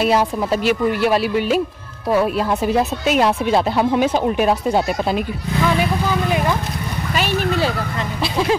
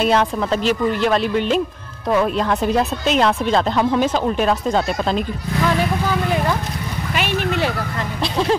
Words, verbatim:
यहाँ से मतलब ये पूरी ये वाली बिल्डिंग, तो यहाँ से भी जा सकते हैं, यहाँ से भी जाते हैं। हम हमेशा उल्टे रास्ते जाते हैं, पता नहीं क्यों। खाने को कहाँ मिलेगा? कहीं नहीं मिलेगा खाने को।